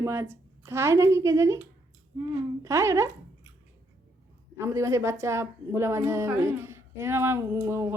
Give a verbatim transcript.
মাছ খায় নাকি কে জানি খায় ওরা আমাদের মাছের বাচ্চা ভোলা মাছ আমার